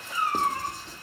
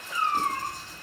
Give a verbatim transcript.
(no speech)